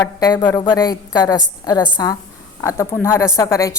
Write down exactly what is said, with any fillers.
वाटतंय बरोबर आहे इतका रस रस्सा. आता पुन्हा रस्सा करायची